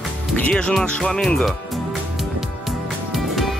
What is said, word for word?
Где же наш фламинго?